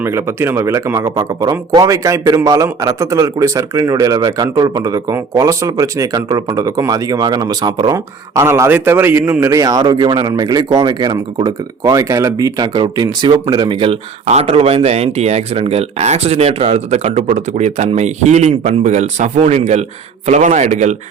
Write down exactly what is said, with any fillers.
நன்மைகளை பற்றி நம்ம விளக்கமாக பார்க்க போகிறோம். கோவைக்காய் பெரும்பாலும் ரத்தத்தில் இருக்கக்கூடிய சர்க்கரையினுடைய அளவை கண்ட்ரோல் பண்ணுறதுக்கும் கொலஸ்ட்ரால் பிரச்சனையை கண்ட்ரோல் பண்ணுறதுக்கும் அதிகமாக நம்ம சாப்பிட்றோம். ஆனால் அதை தவிர இன்னும் நிறைய ஆரோக்கியமான நன்மைகளை கோவைக்காய் நமக்கு கொடுக்குது. கோவைக்காயில் பீட்டா கரோட்டின், சிவப்பு நிறமிகள், ஆற்றல் வாய்ந்த ஆன்டி ஆக்சிடென்ட்கள், ஆக்சிஜனேற்ற அழுத்தத்தை கட்டுப்படுத்தக்கூடிய தன்மை, ஹீலிங் பண்புகள், சஃபோனின்கள், ஃப்ளவனாய்டுகள்,